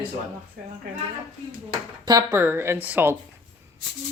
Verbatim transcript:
This one. Pepper and salt.